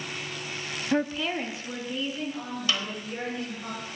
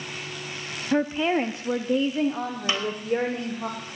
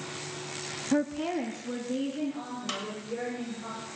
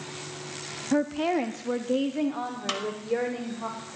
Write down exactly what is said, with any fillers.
Her parents were gazing on her with yearning hearts.